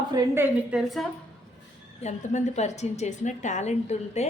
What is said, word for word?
friend మీకు తెలుసా, ఎంతమంది పరిచయం చేసినా టాలెంట్ ఉంటే